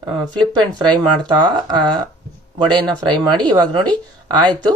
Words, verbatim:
Flip and fry ಮಾಡ್ತಾ ವಡೆನ fry ಮಾಡಿ ಇವಾಗ ನೋಡಿ ಆಯ್ತು.